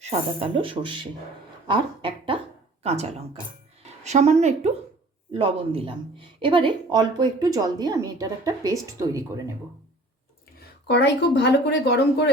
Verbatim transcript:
সাদা কালো সর্ষে আর একটা কাঁচা লঙ্কা, সামান্য একটু লবণ দিলাম। এবারে অল্প একটু জল দিয়ে আমি এটার একটা পেস্ট তৈরি করে নেব। কড়াই খুব ভালো করে গরম করে